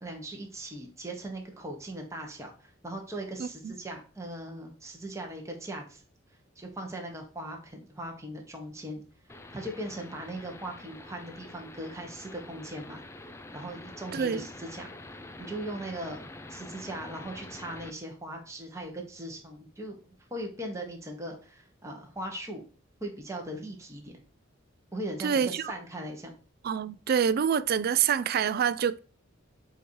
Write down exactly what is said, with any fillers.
两只一起结成那个口径的大小，然后做一个十字架，呃，十字架的一个架子，就放在那个花盆花瓶的中间，它就变成把那个花瓶宽的地方隔开四个空间嘛，然后中间一个十字架，你就用那个十字架，然后去插那些花枝，它有个支撑，就会变得你整个呃花束会比较的立体一点，不会很像整对，个就散开来这样。哦，对，如果整个散开的话，就